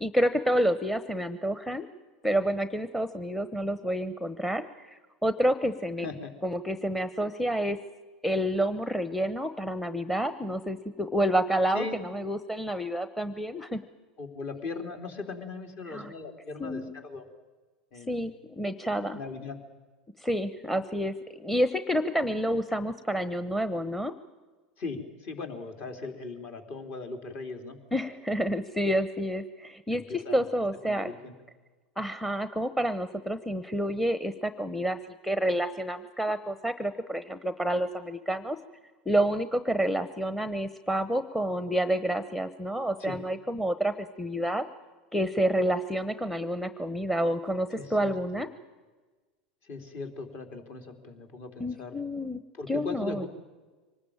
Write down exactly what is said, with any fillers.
y creo que todos los días se me antojan, pero bueno, aquí en Estados Unidos no los voy a encontrar. Otro que se me, como que se me asocia es el lomo relleno para Navidad, no sé si tú, o el bacalao que no Sí, me gusta en Navidad también. o, o la pierna, no sé, también a mí se relaciona la pierna de Sí, cerdo en sí, mechada. Navidad. Sí, así es. Y ese creo que también lo usamos para Año Nuevo, ¿no? Sí, sí, bueno, sabes el, el maratón Guadalupe Reyes, ¿no? Sí, así es. Y es Empieza, chistoso, o empieza con el sea, origen. ajá, cómo para nosotros influye esta comida, así que relacionamos cada cosa. Creo que, por ejemplo, para los americanos, lo único que relacionan es pavo con Día de Gracias, ¿no? O sea, no hay Sí, como otra festividad que se relacione con alguna comida. ¿O conoces es tú cierto. alguna? Sí, es cierto, para que lo pones a, pe- me pongo a pensar. Ujú, ¿Por qué yo cuándo no. dejó?